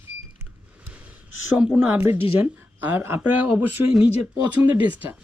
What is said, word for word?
সম্পূর্ণ update design. আর আপনারা অবশ্যই নিজের পছন্দের ড্রেসটা